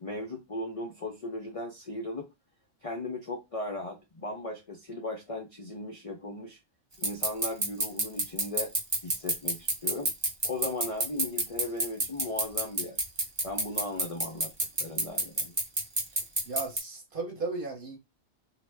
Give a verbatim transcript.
mevcut bulunduğum sosyolojiden sıyrılıp kendimi çok daha rahat, bambaşka, sil baştan çizilmiş, yapılmış insanlar güruhunun içinde hissetmek istiyorum. O zaman abi İngiltere benim için muazzam bir yer. Ben bunu anladım anlattıklarından yani. Ya tabii tabii yani